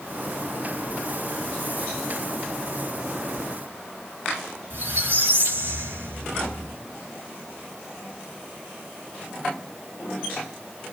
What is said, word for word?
(no speech)